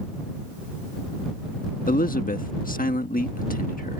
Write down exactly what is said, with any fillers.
Elizabeth silently attended her.